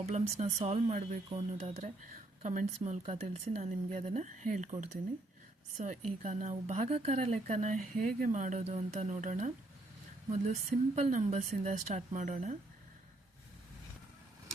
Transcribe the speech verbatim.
ಪ್ರಾಬ್ಲಮ್ಸ್ನ solve ಮಾಡಬೇಕು ಅನ್ನೋದಾದರೆ comments ಮೂಲಕ ತಿಳಿಸಿ, ನಾನು ನಿಮಗೆ ಅದನ್ನು ಹೇಳ್ಕೊಡ್ತೀನಿ. ಸೊ ಈಗ ನಾವು ಭಾಗಾಕಾರ ಲೆಕ್ಕನ ಹೇಗೆ ಮಾಡೋದು ಅಂತ ನೋಡೋಣ. ಮೊದಲು ಸಿಂಪಲ್ ನಂಬರ್ಸಿಂದ ಸ್ಟಾರ್ಟ್ ಮಾಡೋಣ.